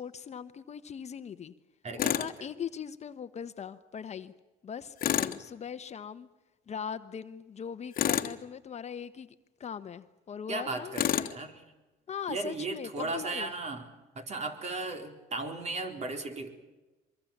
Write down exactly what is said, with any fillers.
Sports नाम की कोई चीज़ ही नहीं थी। उनका एक ही चीज़ पे फोकस था, पढ़ाई, बस पढ़ाई। सुबह शाम रात दिन जो भी करना है तुम्हें, तुम्हारा एक ही काम है और वो क्या है बात कर रहे हो यार। हाँ यार सच ये में थोड़ा कभी सा नहीं। यार ना। अच्छा आपका टाउन में या बड़े सिटी?